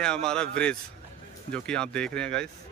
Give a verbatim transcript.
है हमारा ब्रिज जो कि आप देख रहे हैं गाइस।